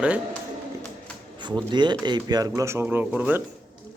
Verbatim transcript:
Phone দিয়ে এই পেয়ারগুলো সংগ্রহ করবেন।